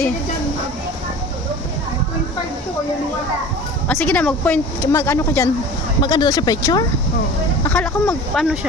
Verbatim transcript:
Ah, sige na, mag-point, mag-ano ka dyan? Mag-ano daw siya picture? Oh. Akala ko mag-ano siya.